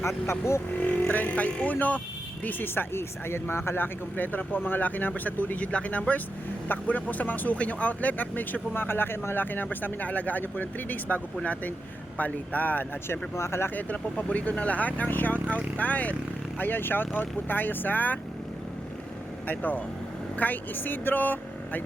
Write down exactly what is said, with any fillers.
at Tabuk thirty-one sixteen. Ayan mga kalaki, kompleto na po ang mga lucky numbers sa two digit lucky numbers. Takbo na po sa mga suki yung outlet at make sure po mga kalaki ang mga lucky numbers namin na alagaan nyo po ng three days bago po natin palitan. At syempre po mga kalaki, ito na po paborito ng lahat, ang shout out time. Ayan, shout out po tayo sa ito, kay Isidro, ay